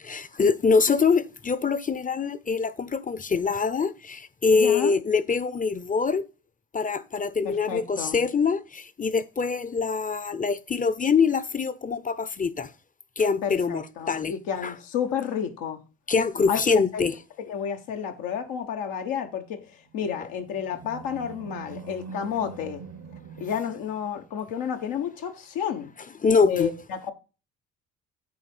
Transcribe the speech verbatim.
Nosotros, yo por lo general eh, la compro congelada, ¿Ya? eh, le pego un hervor para, para terminar de Perfecto. cocerla y después la, la estilo bien y la frío como papa frita. Quedan pero Perfecto. mortales, Y quedan súper ricos. quedan Ay, crujientes. fíjate que voy a hacer la prueba como para variar, porque mira, entre la papa normal, el camote, ya no, no- como que uno no tiene mucha opción No, de, de